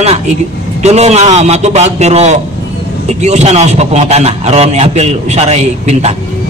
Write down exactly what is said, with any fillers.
na tulong nga matubag pero iti usa na sa pagpangutana aron iapil usaray kwinta.